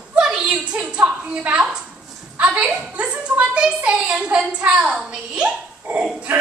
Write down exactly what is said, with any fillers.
What are you two talking about? Abby, listen to what they say and then tell me. Okay.